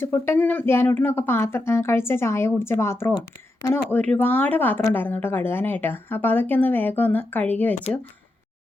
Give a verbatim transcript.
കുട്ടനും ധ്യാനൂട്ടനും ഒക്കെ പാത്രം കഴിച്ച ചായ കുടിച്ച പാത്രവും അങ്ങനെ ഒരുപാട് പാത്രം ഉണ്ടായിരുന്നു കേട്ടോ കഴുകാനായിട്ട്. അപ്പോൾ അതൊക്കെ ഒന്ന് വേഗം ഒന്ന് കഴുകി വെച്ചു.